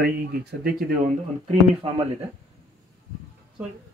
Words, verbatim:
ಈಗ ಸದ್ಯಕ್ಕೆ ಇದು ಒಂದು ಒಂದು ಕ್ರೀಮಿ ಫಾರ್ಮಲ್ಲಿದೆ. ಸೊ